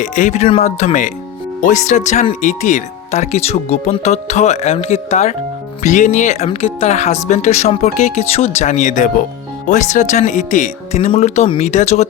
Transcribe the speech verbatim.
এই ভিডিওর মাধ্যমে ঐশরাত জাহান ইতির তার কিছু গোপন তথ্য, এমনকি তার বিয়ে নিয়ে, এমনকি তার হাজব্যান্ডের সম্পর্কে কিছু জানিয়ে দেব। ঐশরাত জাহান ইতি তিনি মূলত মিডিয়া জগৎ